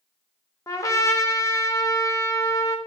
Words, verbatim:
(no speech)